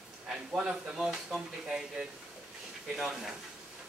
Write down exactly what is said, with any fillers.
And one of the most complicated phenomena